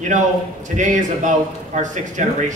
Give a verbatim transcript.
You know, today is about our sixth generation.